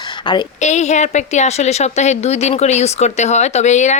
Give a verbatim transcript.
আর এই হেয়ার প্যাকটি আসলে সপ্তাহে দুই দিন করে ইউজ করতে হয়। তবে এর